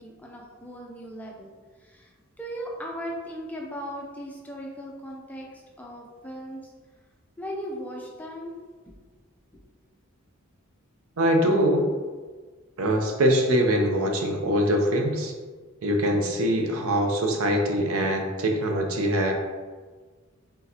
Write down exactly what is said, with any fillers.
on a whole new level. Do you ever think about the historical context of films when you watch them? I do, uh, especially when watching older films. You can see how society and technology have